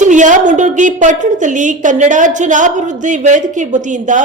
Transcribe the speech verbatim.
ಜಿಲ್ಲೆಯ ಮುಂಡರ್ಗಿ ಪಟ್ಟಣದಲ್ಲಿ ಕನ್ನಡ ಜನಾಭಿವೃದ್ಧಿ ವೇದಿಕೆ ವತಿಯಿಂದ